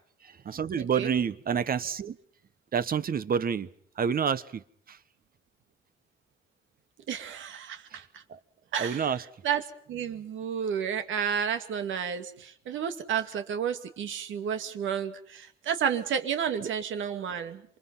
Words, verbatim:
and something is bothering Okay. you, and I can see that something is bothering you, I will not ask you. I will not ask you. That's evil. Ah, that's not nice. You're supposed to ask like, uh, "What's the issue? What's wrong?" That's an inten- You're not an intentional man.